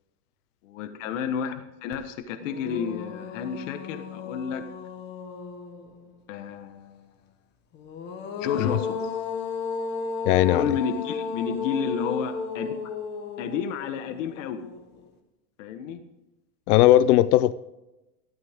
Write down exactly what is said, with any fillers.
وكمان واحد في نفس كاتيجوري هاني شاكر اقول لك آه، جورج وسوف. يا عيني دول عليه. من الجيل من الجيل اللي هو قديم، قديم على قديم قوي، فاهمني؟ انا برضو متفق